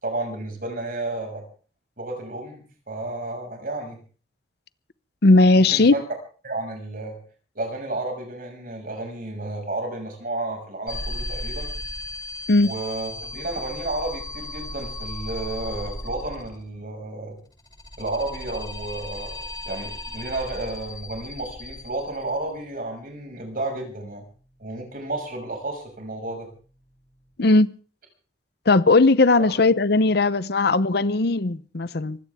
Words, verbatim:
طبعا بالنسبة لنا هي لغة الأم، فيعني ممكن ماشي. نشجع عن ال- الأغاني العربي، بما إن الأغاني العربي مسموعة في العالم كله تقريبا، مم. ولينا مغنيين عربي كتير جدا في ال- في الوطن ال- العربي، أو يعني لينا غ- مغنيين مصريين في الوطن العربي عاملين إبداع جدا يعني، وممكن مصر بالأخص في الموضوع ده. مم. طب قولي كده على شوية أغاني راب أسمعها أو مغنيين مثلا.